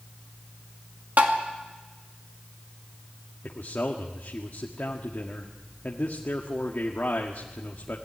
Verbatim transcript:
It was seldom that she would sit down to dinner, and this therefore gave rise to no special